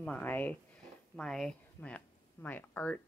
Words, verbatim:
my my my my art